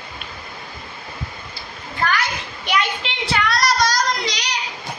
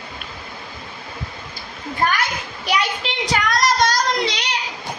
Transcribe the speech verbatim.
Guys ఈ ice cream చాలా బాగుంది.